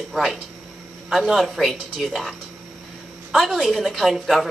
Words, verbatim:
right. I'm not afraid to do that. I believe in the kind of government